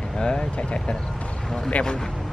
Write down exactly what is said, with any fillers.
Đấy, chạy chạy thật. Nó đẹp hơn.